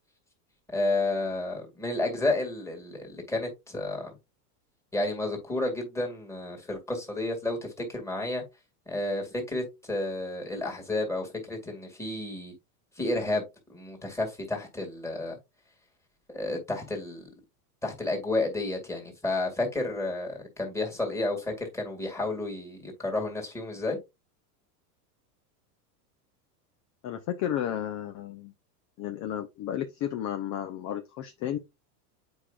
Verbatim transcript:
آه، من الأجزاء ال- ال- اللي كانت آه، يعني مذكورة جدا آه، في القصة ديت، لو تفتكر معايا، آه، فكرة آه، الأحزاب، أو فكرة إن في في إرهاب متخفي تحت ال آه، تحت ال تحت الأجواء ديت يعني. ففاكر آه، كان بيحصل إيه، أو فاكر كانوا بيحاولوا ي- يكرهوا الناس فيهم إزاي؟ انا فاكر آه، يعني انا بقالي كتير ما ما ما قريتهاش تاني.